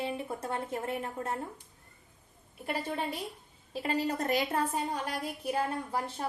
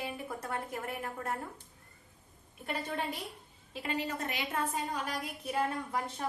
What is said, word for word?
చేయండి కొత్త వాళ్ళకి ఎవరైనా కూడాను. ఇక్కడ చూడండి, ఇక్కడ నేను ఒక రేట్ రాశాను, అలాగే కిరాణం వన్ షాప్